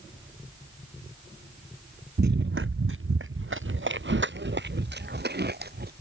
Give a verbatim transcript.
(no speech)